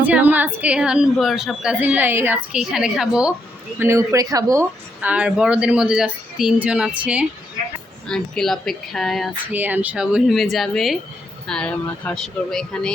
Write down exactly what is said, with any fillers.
যে আমরা আজকে এখন সব কাজিনরা আজকে এখানে খাবো, মানে উপরে খাবো। আর বড়দের মধ্যে জাস্ট তিনজন আছে, আঙ্কেল অপেক্ষায় আছে, আর সব রুমে যাবে আর আমরা খাওয়া শুরু করবো এখানে।